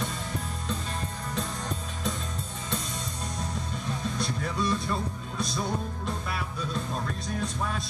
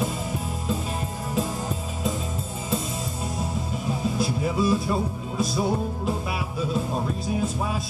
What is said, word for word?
She never told a soul about the reasons why she